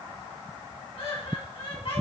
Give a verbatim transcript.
(no speech)